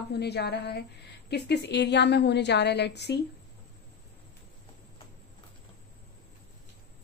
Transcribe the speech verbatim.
होने जा रहा है, किस किस एरिया में होने जा रहा है, लेट्स सी।